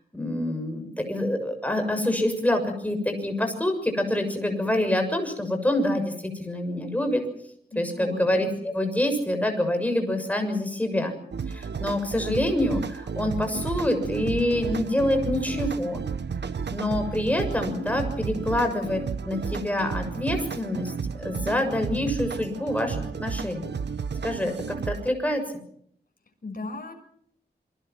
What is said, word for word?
М, т э, а осуществлял какие-то такие поступки, которые тебе говорили о том, что вот он, да, действительно меня любит. То есть, как говорится, его действия, да, говорили бы сами за себя. Но, к сожалению, он пасует и не делает ничего, но при этом, да, перекладывает на тебя ответственность за дальнейшую судьбу ваших отношений. Скажи, это как-то откликается? Да,